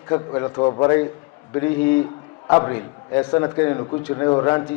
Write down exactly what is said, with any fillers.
ka la tababaray bilihii abriil ee sanadkan inuu ku jirnay horaantii